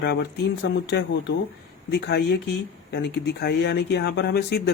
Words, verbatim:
बराबर तीन समुच्चय हो तो दिखाइए कि यानी कि दिखाइए यानी कि यहाँ पर हमें सिद्ध